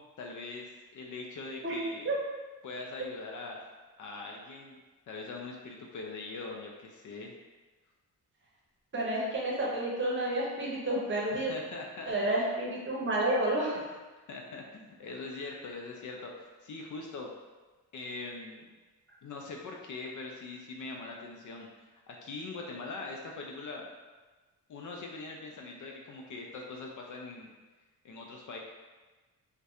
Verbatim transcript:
tal vez el hecho de que puedas ayudar a, a alguien, tal vez a un espíritu perdido, yo qué sé. Pero es que en esa película no había espíritus perdidos, era espíritus malévolos. Eso es cierto, eso es cierto. Sí, justo. Eh, no sé por qué, pero sí, sí me llamó la atención. Aquí en Guatemala, esta película, uno siempre tiene el pensamiento de que como que estas cosas pasan en, en otros países.